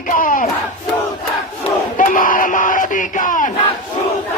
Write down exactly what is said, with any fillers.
তোমার আমার অধিকার।